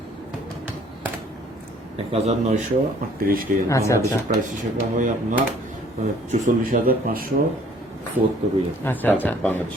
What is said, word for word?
এক হাজার নয়শো আটত্রিশ টাকা। বাংলাদেশের প্রাইস হিসেবে হয় আপনার চুচল্লিশ হাজার পাঁচশো চুয়াত্তর টাকা বাংলাদেশ।